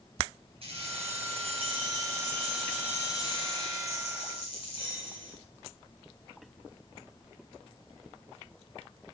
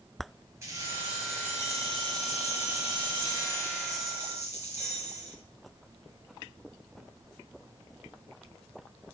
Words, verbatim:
(no speech)